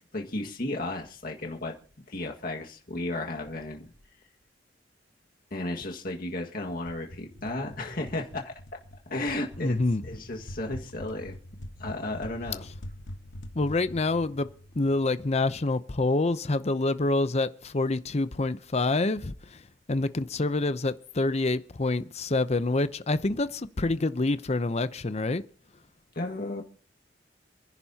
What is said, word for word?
like you see us like in what the effects we are having, and it's just like you guys kind of want to repeat that. it's Mm-hmm. it's just so silly. I, I, I don't know. Well, right now the the like national polls have the Liberals at forty-two point five and the Conservatives at thirty-eight point seven, which I think that's a pretty good lead for an election, right? Uh,